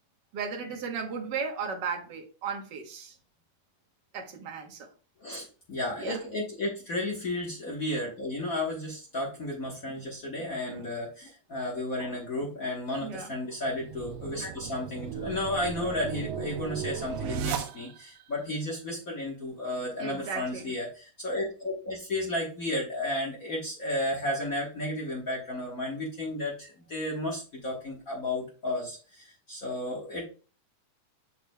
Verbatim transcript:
whether it is in a good way or a bad way, on face. That's it, my answer. Yeah, Yeah. it, it, it really feels weird. You know, I was just talking with my friends yesterday, and uh, uh, we were in a group, and one of the Yeah. friends decided to whisper something into. No, I know that he he going to say something against me, but he just whispered into uh, another friend's Exactly. ear. So it, it feels like weird, and it's uh, has a ne- negative impact on our mind. We think that they must be talking about us. So it